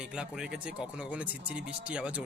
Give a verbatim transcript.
মেঘলা করে রেখেছে, কখনো কখনো ঝিরঝিরি বৃষ্টি আবার